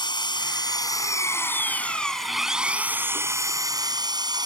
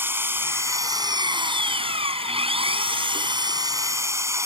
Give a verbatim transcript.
(no speech)